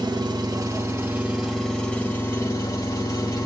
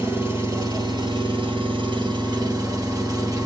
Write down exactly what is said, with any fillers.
(no speech)